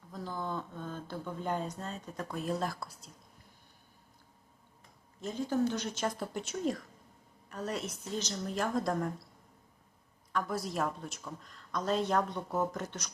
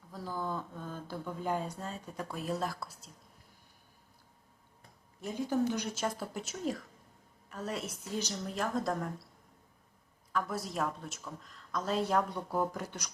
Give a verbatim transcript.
воно е, додає, знаєте, такої легкості. Я літом дуже часто печу їх, але із свіжими ягодами або з яблучком. Але яблуко притушковане.